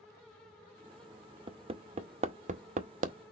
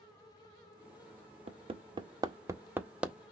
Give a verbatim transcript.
(no speech)